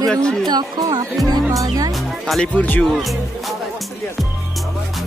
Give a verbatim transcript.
Alipur জু।